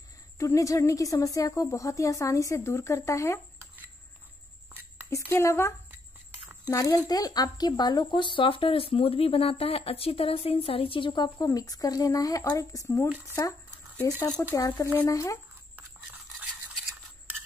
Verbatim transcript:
टूटने झड़ने की समस्या को बहुत ही आसानी से दूर करता है। इसके अलावा नारियल तेल आपके बालों को सॉफ्ट और स्मूथ भी बनाता है। अच्छी तरह से इन सारी चीजों को आपको मिक्स कर लेना है और एक स्मूथ सा पेस्ट आपको तैयार कर लेना है।